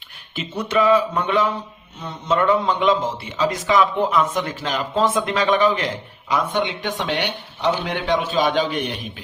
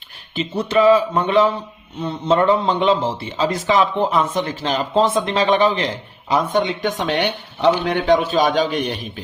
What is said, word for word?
कि कुत्र मंगलम मरणम मंगलम भवति। अब इसका आपको आंसर लिखना है। अब कौन सा दिमाग लगाओगे आंसर लिखते समय? अब मेरे प्यारों से आ जाओगे यहीं पे।